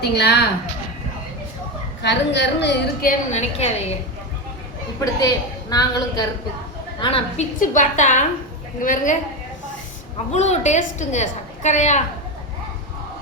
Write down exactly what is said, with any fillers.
பார்த்தீங்களா, கருங்கருன்னு இருக்கேன்னு நினைக்காதீங்க. இப்படித்தே நாங்களும் கருப்பு. ஆனால் பிச்சு பார்த்தா இங்கே பாருங்க, அவ்வளோ டேஸ்ட்டுங்க. சர்க்கரையா